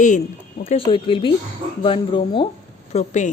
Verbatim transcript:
Okay, so it will be one bromopropane.